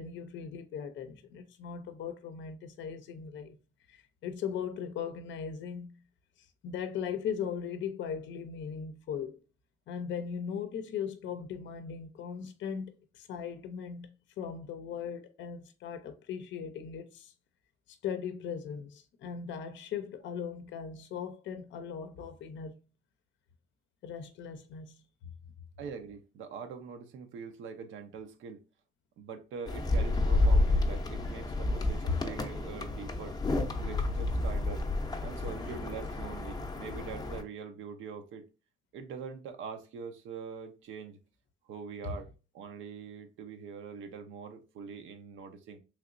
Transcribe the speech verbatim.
you really pay attention. It's not about romanticizing life, it's about recognizing that life is already quietly meaningful. And when you notice, you stop demanding constant excitement from the world and start appreciating its steady presence. And that shift alone can soften a lot of inner restlessness. I agree. The art of noticing feels like a gentle skill, but uh, it carries profound impact. It makes conversation feel uh, deeper, relationships kinder, and solitude less lonely. Maybe that's the real beauty of it. It doesn't ask us uh, change who we are, only to be here a little more fully in noticing.